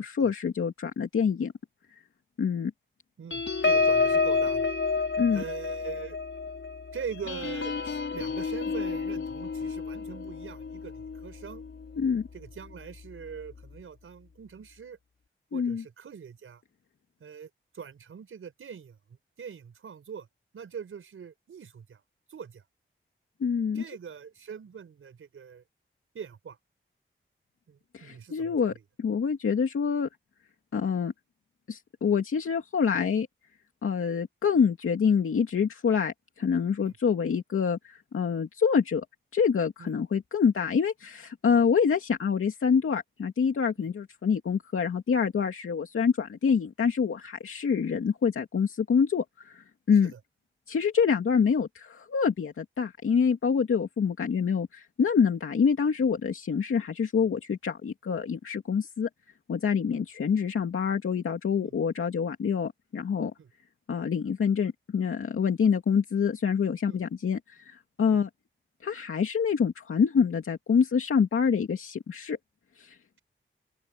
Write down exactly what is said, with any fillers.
硕士就转了电影。嗯。嗯，这个转的是够大的。嗯。呃，这个两个身份认同其实完全不一样，一个理科生，嗯，这个将来是可能要当工程师或者是科学家，嗯、呃，转成这个电影电影创作，那这就是艺术家、作家。嗯，这个身份的这个变化，嗯，其实我我会觉得说，呃，我其实后来，呃，更决定离职出来，可能说作为一个呃作者，这个可能会更大，因为，呃，我也在想啊，我这三段儿啊，第一段儿可能就是纯理工科，然后第二段儿是我虽然转了电影，但是我还是人会在公司工作，嗯，其实这两段没有特。特别的大，因为包括对我父母感觉没有那么那么大，因为当时我的形式还是说我去找一个影视公司，我在里面全职上班，周一到周五朝九晚六，然后呃领一份正呃稳定的工资，虽然说有项目奖金，呃，它还是那种传统的在公司上班的一个形式。